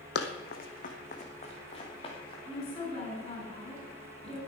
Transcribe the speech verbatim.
I'm so glad I found out.